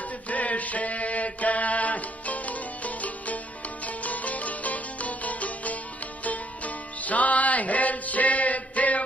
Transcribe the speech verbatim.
这谁干？上海去。